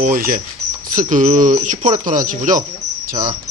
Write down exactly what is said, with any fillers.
어, 이제 그 슈퍼랩터라는 친구죠. 자,